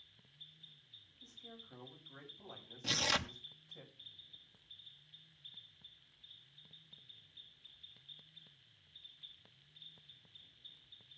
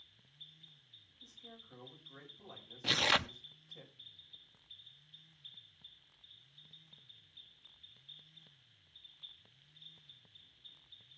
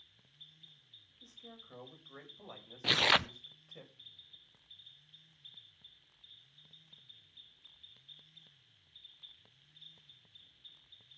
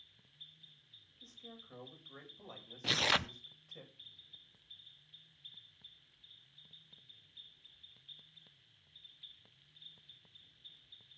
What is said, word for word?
The Scarecrow, with great politeness, refused tip.